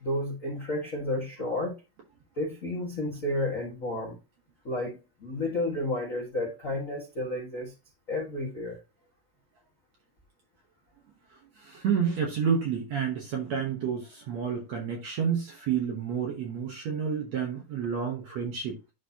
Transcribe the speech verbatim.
Those interactions are short, they feel sincere and warm, like little reminders that kindness still exists everywhere. Hmm, absolutely. And sometimes those small connections feel more emotional than long friendship.